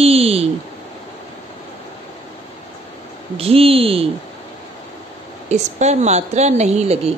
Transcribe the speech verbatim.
घी, इस पर मात्रा नहीं लगेगी।